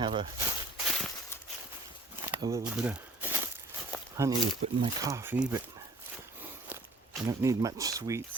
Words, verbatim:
have a a little bit of honey to put in my coffee, but I don't need much sweets.